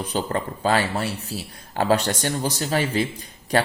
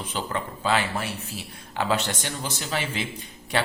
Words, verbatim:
seu próprio pai, mãe, enfim, abastecendo, você vai ver que a